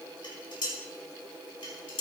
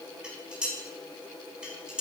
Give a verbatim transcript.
(no speech)